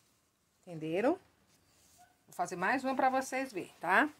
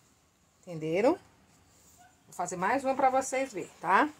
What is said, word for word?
Entenderam? Vou fazer mais uma pra vocês verem, tá?